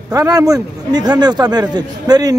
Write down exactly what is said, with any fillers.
खाना नहीं खाने उसका मेरे से मेरी